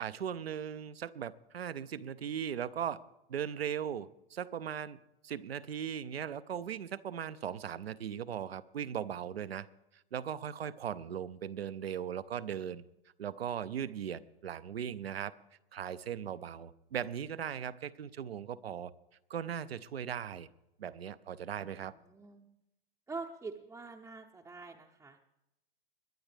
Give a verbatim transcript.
อ่าช่วงหนึ่งสักแบบห้าถึงสิบนาทีแล้วก็เดินเร็วสักประมาณสิบนาทีอย่างเงี้ยแล้วก็วิ่งสักประมาณสองถึงสามนาทีก็พอครับวิ่งเบาๆด้วยนะแล้วก็ค่อยๆผ่อนลงเป็นเดินเร็วแล้วก็เดินแล้วก็ยืดเหยียดหลังวิ่งนะครับคลายเส้นเบาๆแบบนี้ก็ได้ครับแค่ครึ่งชั่วโมงก็พอก็น่าจะช่วยได้แบบเนี้ยพอจะได้ไหมครับ อืมก็คิดว่าน่าจะได้นะคะ